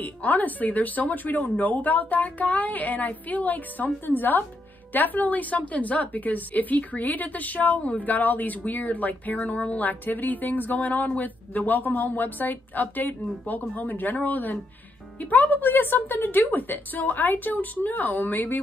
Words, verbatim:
Honestly, there's so much we don't know about that guy, and I feel like something's up. Definitely something's up, because if he created the show and we've got all these weird like paranormal activity things going on with the Welcome Home website update and Welcome Home in general, then he probably has something to do with it. So I don't know, maybe